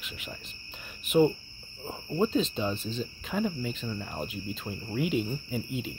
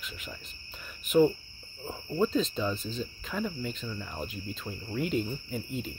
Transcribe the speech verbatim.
exercise. So what this does is it kind of makes an analogy between reading and eating.